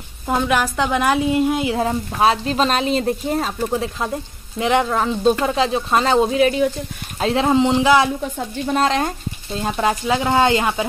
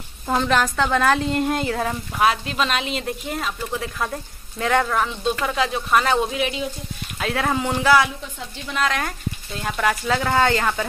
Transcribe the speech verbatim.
तो हम नाश्ता बना लिए हैं, इधर हम भात भी बना लिए। देखिए आप लोग को दिखा दे, मेरा दोपहर का जो खाना है वो भी रेडी हो चुका। इधर हम मुनगा आलू का सब्जी बना रहे हैं। तो यहाँ पर आज लग रहा है, यहाँ पर